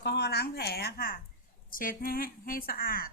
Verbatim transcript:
แอลกอฮอล์ล้างแผลค่ะเช็ดให้ให้สะอาด